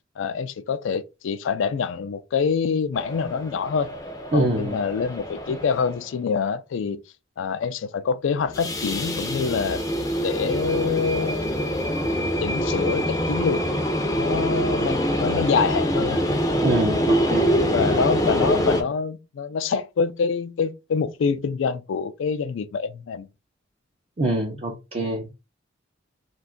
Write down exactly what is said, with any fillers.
à, em sẽ có thể chỉ phải đảm nhận một cái mảng nào đó nhỏ thôi. Còn khi Ừm. mà lên một vị trí cao hơn như senior á, thì, à, em sẽ phải có kế hoạch phát triển cũng như là để chỉnh sửa các chiến lược nó nó dài hạn hơn á. Ừm. Và nó và nó và nó nó nó sát với cái cái cái mục tiêu kinh doanh của cái doanh nghiệp mà em làm. Ừm, ô kê.